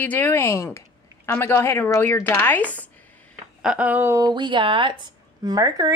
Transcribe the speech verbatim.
What are you doing? I'm gonna go ahead and roll your dice. Uh-oh, we got Mercury.